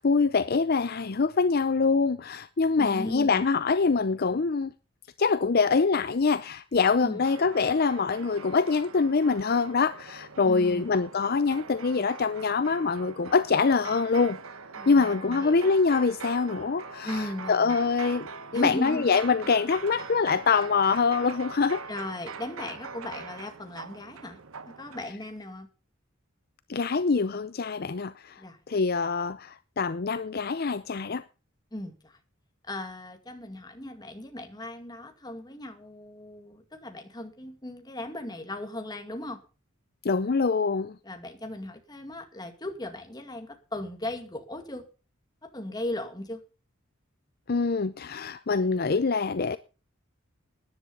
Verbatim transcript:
vui vẻ và hài hước với nhau luôn. Nhưng mà nghe Ừm. bạn hỏi thì mình cũng chắc là cũng để ý lại nha, dạo gần Ừm. đây có vẻ là mọi người cũng ít nhắn tin với mình hơn đó. Rồi Ừm. mình có nhắn tin cái gì đó trong nhóm á, mọi người cũng ít trả lời hơn luôn, nhưng mà mình cũng hông có biết lý do vì sao nữa. Trời Ừm. ơi, bạn nói như vậy mình càng thắc mắc với lại tò mò hơn luôn á. Rồi, đám bạn đó của bạn là đa phần là con gái hả? Hông có bạn nam nào hông? Gái nhiều hơn trai bạn ạ, Rồi. thì, ờ, tầm năm gái, hai trai đó. Ừm, rồi. Ờ, cho mình hỏi nha, bạn với bạn Lan đó thân với nhau tức là bạn thân cái, ưm, cái đám bên này lâu hơn Lan, đúng hông? Đúng luôn. Rồi bạn cho mình hỏi thêm á, là trước giờ bạn với Lan có từng gây gổ chưa? Có từng gây lộn chưa? Ừm, mình nghĩ là để